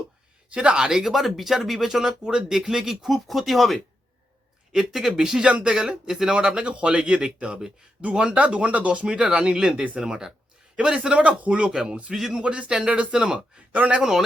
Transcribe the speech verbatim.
সেটা আরেকবার বিচার বিবেচনা করে দেখলে কি খুব ক্ষতি হবে? এর থেকে বেশি জানতে গেলে এই সিনেমাটা আপনাকে হলে গিয়ে দেখতে হবে। দু ঘন্টা দু ঘন্টা দশ মিনিটের রানিং লেন্থ এই সিনেমাটা। এবার এই সিনেমাটা হলো কেমন? সৃজিত মুখার্জি স্ট্যান্ডার্ডের সিনেমা, কারণ এখন অনেক